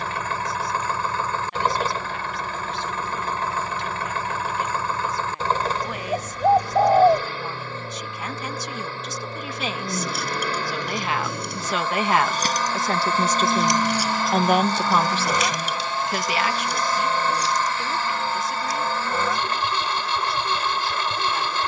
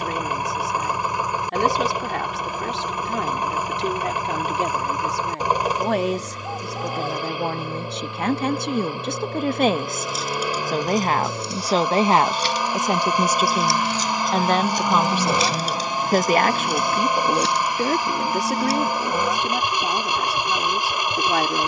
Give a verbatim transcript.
audiences, and this was perhaps the first time that the two had come together in this way. Always, whispered the other warningly. She can't answer you. Just look at her face. So they have, so they have, assented Mister King. And then the conversation, because the actual people were pretty disagreeable. Too much bother, I suppose, replied Lady